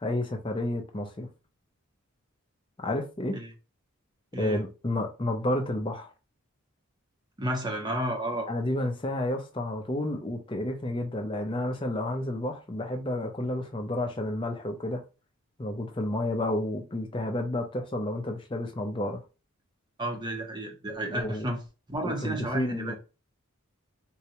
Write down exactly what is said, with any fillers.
في أي سفرية مصيف. عارف إيه؟ ايه. آه، ايه. ن- نضارة البحر. مثلا اه اه. أنا دي بنساها يا اسطى على طول وبتقرفني جدا، لأن أنا مثلا لو هنزل بحر بحب أكون لابس نضارة عشان الملح وكده موجود في المايه بقى، والالتهابات بقى بتحصل لو أنت مش لابس نضارة. اه دي دي حقيقة دي حقيقة، و... احنا في مرة وفي نسينا شواحن يا البسين باشا.